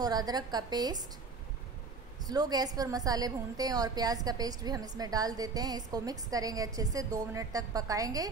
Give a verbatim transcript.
और अदरक का पेस्ट। स्लो गैस पर मसाले भूनते हैं और प्याज का पेस्ट भी हम इसमें डाल देते हैं। इसको मिक्स करेंगे अच्छे से, दो मिनट तक पकाएंगे।